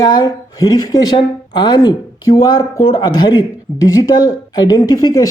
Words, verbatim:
I verification आणि Q R code आधारित digital identification